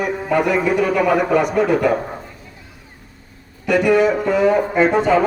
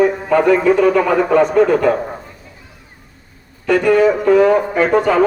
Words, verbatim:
माझा एक मित्र होता, माझा क्लासमेट होता, त्याचे तो ऑटो चालू